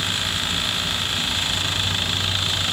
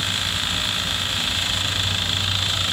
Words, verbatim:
(no speech)